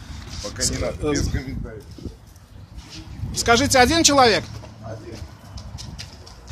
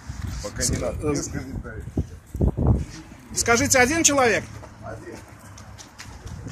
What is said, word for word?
Пока не надо, без комментариев. Скажите, один человек? Один.